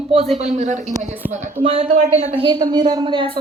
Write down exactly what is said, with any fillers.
Composable mirror images बघा. तुम्हाला तर वाटेल आता हे तर मिररमध्ये असं